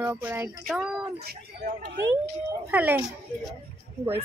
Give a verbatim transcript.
পৰা একদম এইফালে গৈছে।